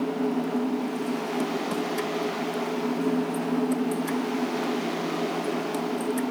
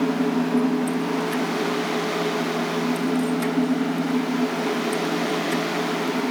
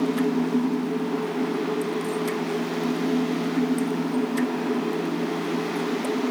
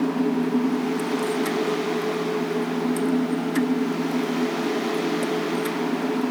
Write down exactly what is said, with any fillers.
(no speech)